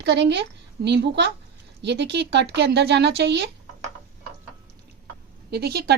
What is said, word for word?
करेंगे नींबू का। ये देखिए कट के अंदर जाना चाहिए, ये देखिए कट